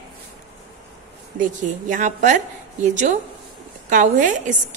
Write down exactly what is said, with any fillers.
देखिए यहाँ पर ये जो काऊ है इस